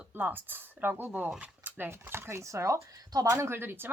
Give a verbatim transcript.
last라고 뭐 네 적혀 있어요. 더 많은 글들이 있지만